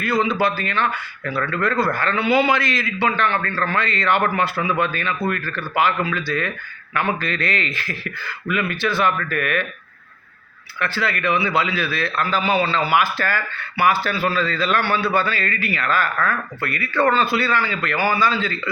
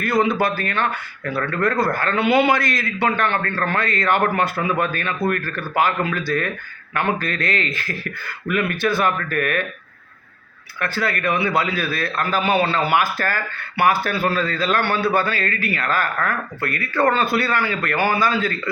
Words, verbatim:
Review வந்து பார்த்தீங்கன்னா எங்கள் ரெண்டு பேருக்கும் வேற என்னமோ மாதிரி எடிட் பண்ணிட்டாங்க அப்படின்ற மாதிரி ராபர்ட் மாஸ்டர் வந்து பார்த்தீங்கன்னா கூவிட்டு இருக்கிறது பார்க்கும் பொழுது நமக்கு டேய் உள்ள மிச்சர் சாப்பிட்டுட்டு ரச்சிதா கிட்ட வந்து வலிஞ்சது அந்த அம்மா ஒன்று மாஸ்டர் மாஸ்டர்னு சொன்னது இதெல்லாம் வந்து பார்த்தோன்னா எடிட்டிங்காடா. இப்போ எடிட்டர் உடனே சொல்லிடுறானுங்க. இப்போ எவன் வந்தாலும் சரி